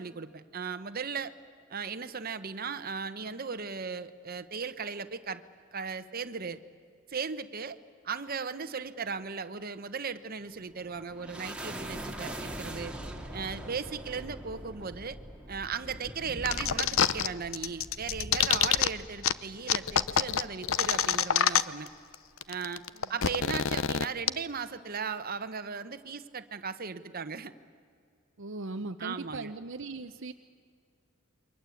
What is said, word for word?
சொல்லிக் கொடுப்பேன். அ முதல்ல அ என்ன சொன்னேன் அப்டின்னா, அ "நீ வந்து ஒரு அ தையல் கலையில போய் கற் க சேர்ந்துரு. சேர்ந்துட்டு அங்க வந்து சொல்லி தராங்கல்ல, ஒரு முதல்ல எடுத்தோனே என்ன சொல்லி தருவாங்க, ஒரு நைட்டி எப்படி தைச்சு தைக்கிறது, அ பேசிக்லேருந்து போகும்போது, அ அங்க தைக்கிற எல்லாமே உனக்கு தைக்க வேண்டாம் நீ. வேற எங்கேயாவது ஆர்டர் எடுத்து எடுத்து தையி, இல்ல தைச்சு வந்து அத வித்துரு" அப்படிங்கிற மாரி நான் சொன்னேன். அ அப்ப என்னாச்சு அப்டின்னா, ரெண்டே மாசத்துல அவங்க வந்து ஃபீஸ் கட்டின காச எடுத்துட்டாங்க. ஓ! ஆமா. கண்டிப்பா. ஆமாங்க. இந்த மாரி சுய